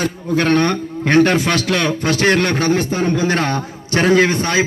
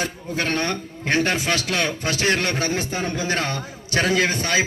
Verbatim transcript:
enter first లో first year లో ప్రథమ స్థానం పొందిన చిరంజీవి సాయి